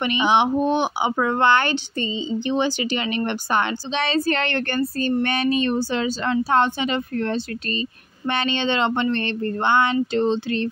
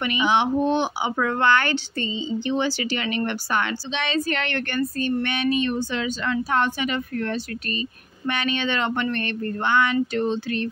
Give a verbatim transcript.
company uh, who uh, provide the U S D T earning website. So guys, here you can see many users earn thousands of U S D T. Many other open maybe one, two, three,